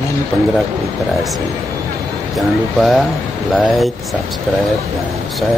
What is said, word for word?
penggerak literasi. Jangan lupa like, subscribe, dan share.